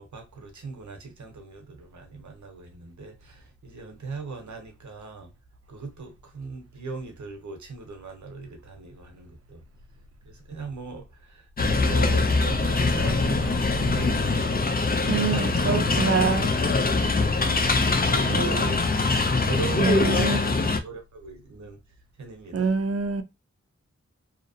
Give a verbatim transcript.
밖으로 친구나 직장 동료들을 많이 만나고 있는데 이제 은퇴하고 나니까 그것도 큰 비용이 들고 친구들 만나러 이렇게 다니고 하는 것도 그래서 그냥 뭐 노력하고 있는 편입니다. 음.